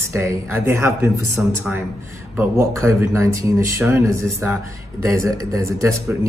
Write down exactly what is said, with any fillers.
stay. Uh, they have been for some time, but what COVID nineteen has shown us is that there's a there's a desperate need